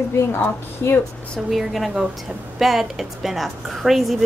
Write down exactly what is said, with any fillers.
being all cute, so we are gonna go to bed. It's been a crazy busy